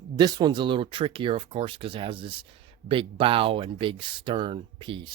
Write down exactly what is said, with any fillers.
This one's a little trickier, of course, because it has this big bow and big stern piece.